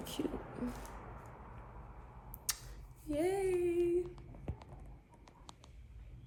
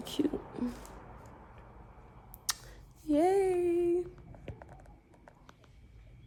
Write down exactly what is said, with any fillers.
Cute. Yay.